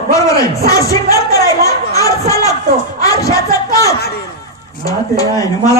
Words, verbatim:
बरोबर आहे. सात शिंगार करायला आरसा लागतो, आरशाचा काच मला